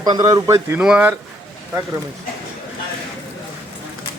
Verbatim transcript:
पंधरा रुपये तीनवार टाक रमेश.